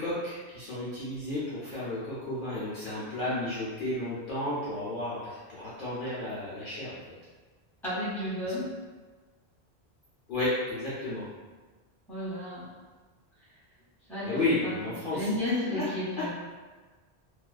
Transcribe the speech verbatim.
coques qui sont utilisées pour faire le coq au vin. Et donc c'est un plat mijoté longtemps pour avoir pour attendrir la, la chair en fait. Avec du beurre. Oui, exactement. Voilà. Ça, oui, en France.